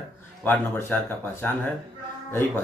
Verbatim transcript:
ward number चार का पहचान है, यही